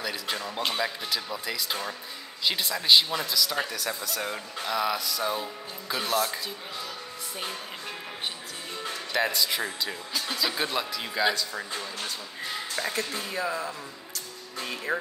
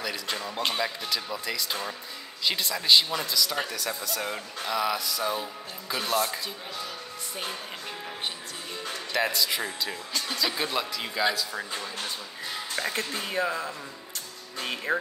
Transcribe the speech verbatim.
Ladies and gentlemen, welcome back to the Tidwell Taste Tour. She decided she wanted to start this episode, uh, so I'm good luck. Stupid to say the introduction to you. That's true too. So good luck to you guys for enjoying this one. Back at the um, the Eric